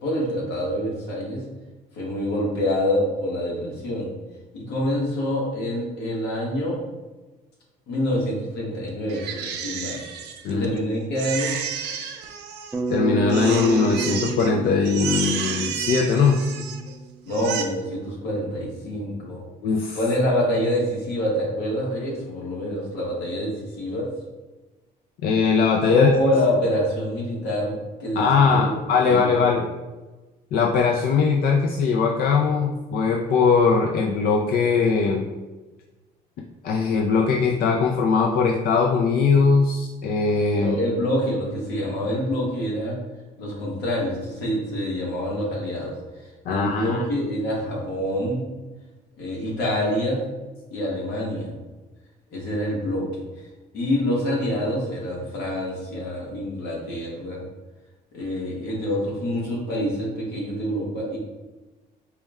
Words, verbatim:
por el Tratado de Versalles, fue muy golpeada por la depresión y comenzó en el año mil novecientos treinta y nueve, y terminó en qué año? Terminó en el año mil novecientos cuarenta y siete, ¿no? No, mil novecientos cuarenta y cinco. Uf. ¿Cuál es la batalla decisiva? ¿Te acuerdas de eso? Por lo menos la batalla decisiva. Eh, la batalla de... O la operación militar que Ah, vale, vale, vale. La operación militar que se llevó a cabo fue por el bloque, eh, el bloque que estaba conformado por Estados Unidos. No, eh, el bloque, lo que se llamaba el bloque era los contrarios, se, se llamaban los aliados. El Ajá. bloque era Japón, eh, Italia y Alemania. Ese era el bloque. Y los aliados eran Francia, Inglaterra, eh, entre otros muchos países pequeños de Europa y